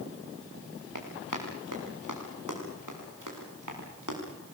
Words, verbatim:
(no speech)